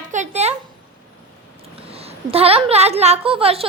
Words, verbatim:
करते हैं। धर्मराज लाखों वर्षों